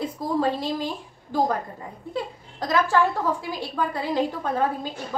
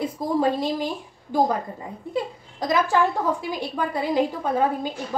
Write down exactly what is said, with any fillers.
इसको महीने में दो बार करना है, ठीक है। अगर आप चाहे तो हफ्ते में एक बार करें, नहीं तो पंद्रह दिन में एक बार